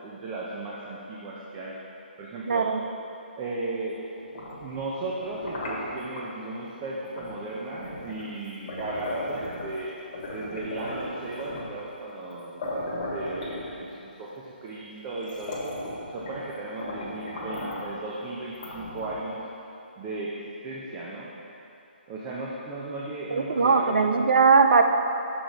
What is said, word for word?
es de las más antiguas que hay. Por ejemplo, claro. eh, nosotros en cuestiones, digamos, esta época moderna, y hablamos desde, desde el año cero, cuando resucitó Jesucristo y todo eso, se supone que tenemos dos mil veinticinco años de existencia, ¿no? O sea, no, no, no, no, no, no tenemos ya